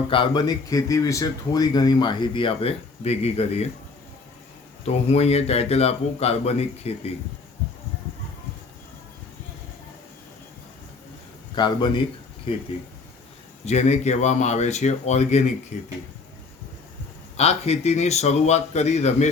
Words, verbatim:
કાર્બનિક ખેતી વિશે થોડી ઘણી માહિતી આપણે ભેગી કરીએ. તો હું અહીંયા ટાઇટલ આપું કાર્બનિક ખેતી. કાર્બનિક ખેતી જેને કહેવામાં આવે છે ઓર્ગેનિક ખેતી. આ ખેતીની શરૂઆત કરી રમેશ